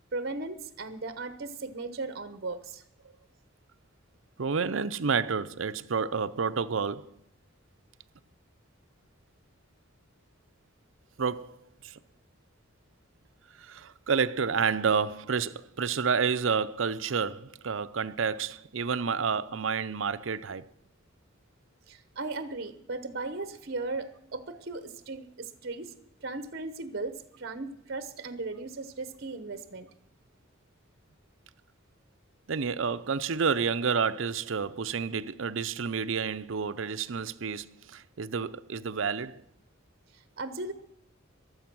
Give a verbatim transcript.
Provenance and the artist's signature on works. Provenance matters. It's pro- uh, protocol. Pro- collector and uh, pres- pressurize uh, culture, uh, context, even mi- uh, a mind market hype. I agree, but buyers fear opaque histories. Transparency builds tran- trust and reduces risky investment. Then uh, consider younger artists uh, pushing di- uh, digital media into traditional space. Is the is the valid? Absolutely.